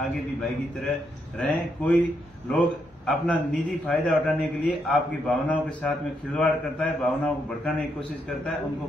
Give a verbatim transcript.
आगे भी भाई की तरह रहें। कोई लोग अपना निजी फायदा उठाने के लिए आपकी भावनाओं के साथ में खिलवाड़ करता है, भावनाओं को भड़काने की कोशिश करता है, उनको